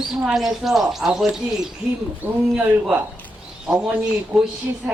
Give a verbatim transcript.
성안에서 아버지 김응열과 어머니 고씨 사이